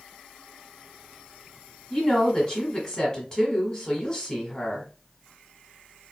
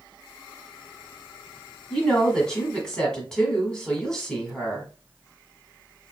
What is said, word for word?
You know that you've accepted too, so you'll see her.